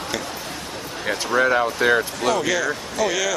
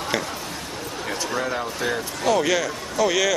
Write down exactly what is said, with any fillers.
Yeah, it's red out there. It's blue. Oh yeah. Here. Oh yeah.